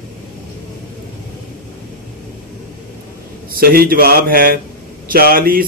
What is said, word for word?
सही जवाब है चालीस